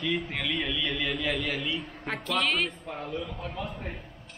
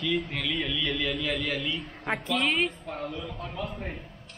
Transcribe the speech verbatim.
Aqui, tem ali, ali, ali, ali, ali, ali. Tem aqui. Quatro paralelo. Olha, mostra aí.